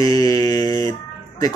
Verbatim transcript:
Eh, te